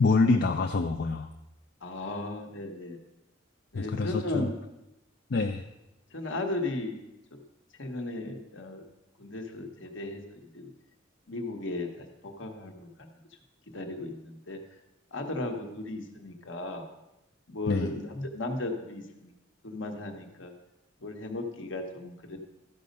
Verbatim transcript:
멀리 나가서 먹어요. 아, 네네. 네, 네, 그래서 좀, 저는, 네. 저는 아들이 좀 최근에 어, 군대에서 제대해서 이제 미국에 다시 복학하러 가는 걸 좀 기다리고 있는데 아들하고 둘이 있으니까 뭘 네. 남자 남자들이 있으니까 둘만 사니까 뭘 해먹기가 좀 그래